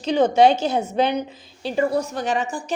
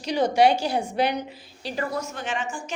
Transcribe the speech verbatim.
मुश्किल होता है कि हस्बैंड इंटरकोर्स वगैरह का